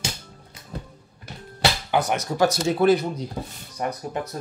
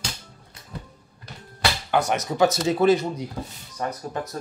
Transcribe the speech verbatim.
Ah, ça risque pas de se décoller, je vous le dis. Ça risque pas de se